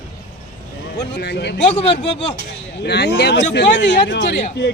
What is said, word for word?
போக்கு பாரு போ போ நான் போது ஏத்து சரியா